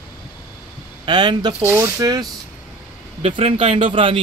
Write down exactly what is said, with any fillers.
And the fourth is different kind of Rani.